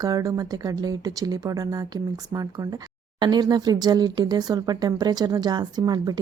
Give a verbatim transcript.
Curd ಮತ್ತು ಕಡಲೆ ಹಿಟ್ಟು ಚಿಲ್ಲಿ ಪೌಡರ್ನ ಹಾಕಿ ಮಿಕ್ಸ್ ಮಾಡಿಕೊಂಡೆ. ಪನ್ನೀರ್ನ ಫ್ರಿಜ್ಜಲ್ಲಿ ಇಟ್ಟಿದ್ದೆ, ಸ್ವಲ್ಪ ಟೆಂಪ್ರೇಚರ್ನ ಜಾಸ್ತಿ ಮಾಡಿಬಿಟ್ಟು